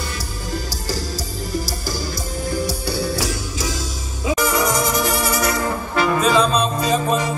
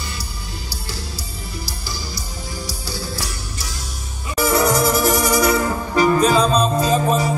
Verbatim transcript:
De la mafia cuando